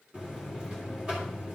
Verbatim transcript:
(no speech)